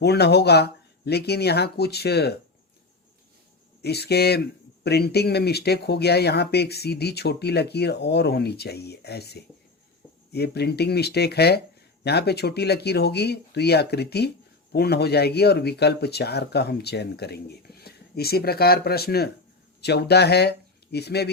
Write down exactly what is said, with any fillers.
पूर्ण होगा, लेकिन यहाँ कुछ इसके प्रिंटिंग में मिस्टेक हो गया है। यहाँ पे एक सीधी छोटी लकीर और होनी चाहिए, ऐसे, ये प्रिंटिंग मिस्टेक है। यहाँ पे छोटी लकीर होगी तो ये आकृति पूर्ण हो जाएगी और विकल्प चार का हम चयन करेंगे। इसी प्रकार प्रश्न चौदह है, इसमें भी